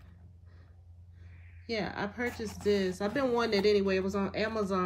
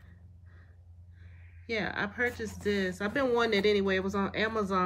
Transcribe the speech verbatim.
Yeah, I purchased this. I've been wanting it anyway. It was on Amazon.